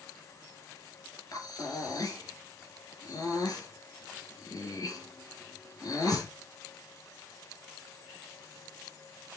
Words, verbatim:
(no speech)